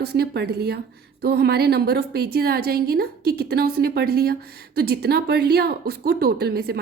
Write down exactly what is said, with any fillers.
उसने पढ़ लिया, तो हमारे नंबर ऑफ पेजेस आ जाएंगे ना कि कितना उसने पढ़ लिया। तो जितना पढ़ लिया उसको टोटल में से